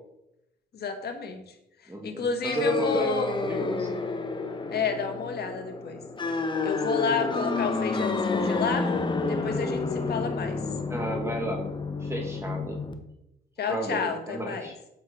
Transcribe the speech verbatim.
Exatamente. Inclusive Mas eu eu vou depois. É, dá uma olhada depois. Eu vou lá colocar o feijãozinho de lado, depois a gente se fala mais. Ah, vai lá. Fechado. Tchau, Tá bom, tchau, até até mais. mais.